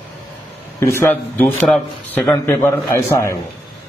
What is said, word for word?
फिर उसका दूसरा सेकंड पेपर ऐसा है वो